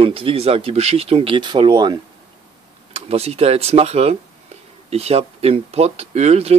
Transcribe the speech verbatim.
Und wie gesagt, die Beschichtung geht verloren. Was ich da jetzt mache, ich habe im Pott Öl drin.